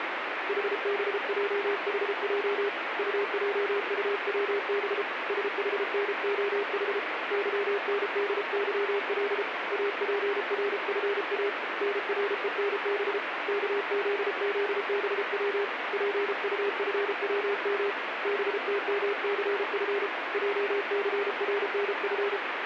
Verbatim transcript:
(no speech)